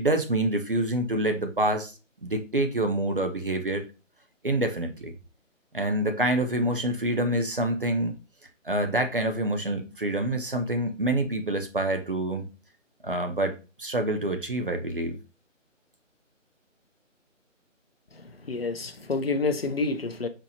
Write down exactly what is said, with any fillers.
It does mean refusing to let the past dictate your mood or behavior indefinitely. And the kind of emotional freedom is something, uh, that kind of emotional freedom is something many people aspire to, uh, but struggle to achieve, I believe. Yes, forgiveness indeed reflects